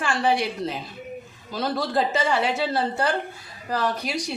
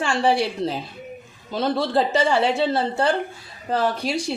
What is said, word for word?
अंदाज येत नाही. म्हणून दूध घट्ट झाल्याच्या नंतर खीर शिज